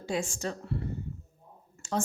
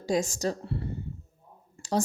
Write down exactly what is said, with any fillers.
Taste.